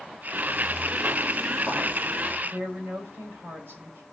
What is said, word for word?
There were no pink hearts